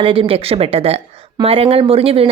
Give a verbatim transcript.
പലരും രക്ഷപ്പെട്ടത്. മരങ്ങൾ മുറിഞ്ഞു വീണ്